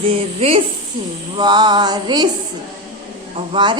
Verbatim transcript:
रे रिस वारिस वारिस